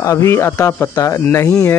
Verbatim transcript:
अभी अता पता नहीं है।